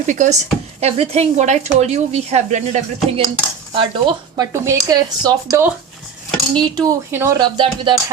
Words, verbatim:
because everything what I told you, we have blended everything in our dough. But to make a soft dough, we need to, you know, rub that with our